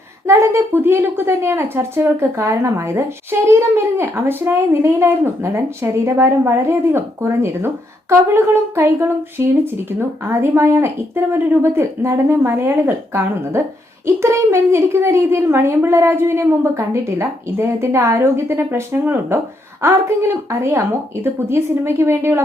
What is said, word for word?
നടന്റെ പുതിയ ലുക്ക് തന്നെയാണ് ചർച്ചകൾക്ക് കാരണമായത്. ശരീരം മെലിഞ്ഞ് അവശനായ നിലയിലായിരുന്നു നടൻ. ശരീരഭാരം വളരെയധികം കുറഞ്ഞിരുന്നു. കവിളുകളും കൈകളും ക്ഷീണിച്ചിരിക്കുന്നു. ആദ്യമായാണ് ഇത്തരമൊരു രൂപത്തിൽ നടനെ മലയാളികൾ കാണുന്നത്. ഇത്രയും മെലിഞ്ഞിരിക്കുന്ന രീതിയിൽ മണിയമ്പിള്ള രാജുവിനെ മുമ്പ് കണ്ടിട്ടില്ല. ഇദ്ദേഹത്തിന്റെ ആരോഗ്യത്തിന് പ്രശ്നങ്ങളുണ്ടോ? ആർക്കെങ്കിലും അറിയാമോ? ഇത് പുതിയ സിനിമയ്ക്ക് വേണ്ടിയുള്ള